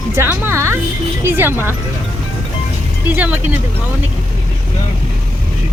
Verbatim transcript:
জামা কি জামা কি জামা কিনে দেবো আমার নাকি